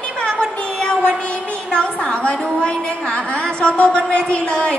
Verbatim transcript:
นี่มาคนเดียววันนี้มีน้องสาวมาด้วยนะคะอ่าโชว์ตัวบนเวทีเลย